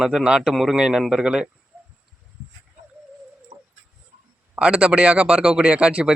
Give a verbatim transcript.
அது நாட்டு முருங்கை நண்பர்களே. அடுத்தபடியாக பார்க்கக்கூடிய காட்சி